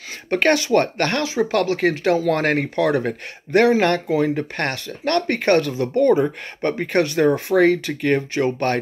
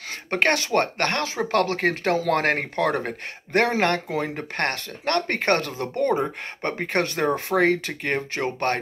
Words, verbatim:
But guess what? The House Republicans don't want any part of it. They're not going to pass it. Not because of the border, but because they're afraid to give Joe Biden